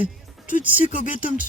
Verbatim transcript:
Czuć się kobietą